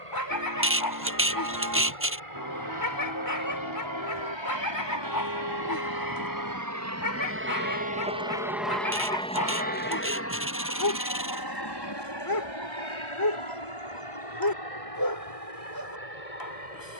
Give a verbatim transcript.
(no speech)